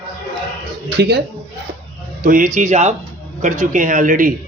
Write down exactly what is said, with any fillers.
ठीक है, तो ये चीज़ आप कर चुके हैं ऑलरेडी।